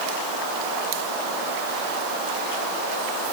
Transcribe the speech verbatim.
(no speech)